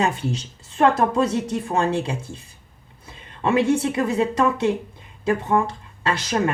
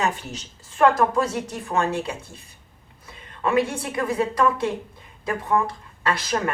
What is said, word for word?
inflige, soit en positif ou en négatif. On me dit, c'est que vous êtes tenté de prendre un chemin